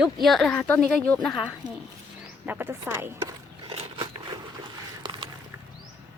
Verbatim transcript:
ยุบเยอะเลยค่ะต้นนี้ก็ยุบนะคะนี่เราก็จะใส่